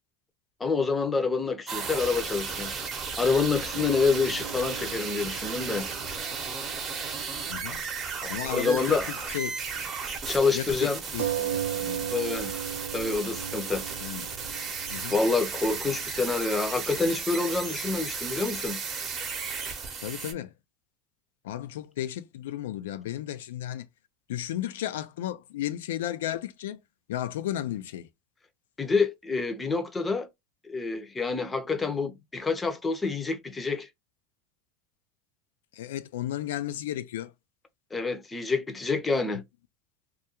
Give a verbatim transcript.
Ama o zaman da arabanın aküsü biter, araba çalışmıyor. Arabanın aküsünden eve bir ışık falan çekerim diye düşündüm de. Ama o zaman da şey, çalıştıracağım. Tabii, tabii o da sıkıntı. Vallahi korkunç bir senaryo ya. Hakikaten hiç böyle olacağını düşünmemiştim, biliyor musun? Tabii tabii. Abi çok dehşet bir durum olur ya. Benim de şimdi hani düşündükçe aklıma yeni şeyler geldikçe ya çok önemli bir şey. Bir de e, bir noktada e, yani hakikaten bu birkaç hafta olsa yiyecek bitecek. Evet, onların gelmesi gerekiyor. Evet, yiyecek bitecek yani.